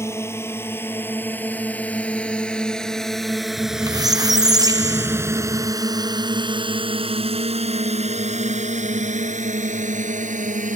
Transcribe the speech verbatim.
(no speech)